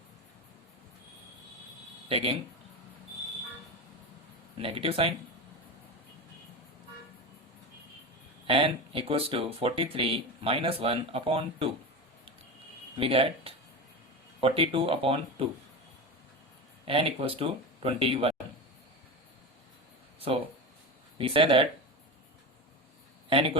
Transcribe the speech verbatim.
taking negative sign, n equals to forty-three minus one upon two. We get forty-two upon two. N equals to twenty-one. So we say that n equals